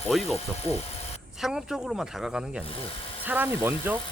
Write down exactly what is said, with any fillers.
어이가 없었고 상업적으로만 다가가는 게 아니고 사람이 먼저